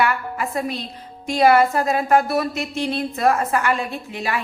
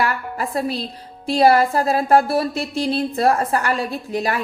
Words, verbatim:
असं मी ती साधारणतः दोन ते तीन इंच असा आलं घेतलेलं आहे.